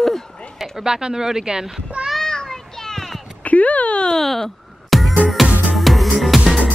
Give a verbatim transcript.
Okay, we're back on the road again. Fall again. Cool.